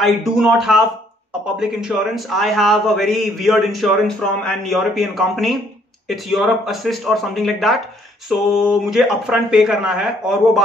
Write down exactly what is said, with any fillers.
I do not have a public insurance. I have a very weird insurance from an European company. It's Europe Assist or something like that. So मुझे upfront pay करना है और वो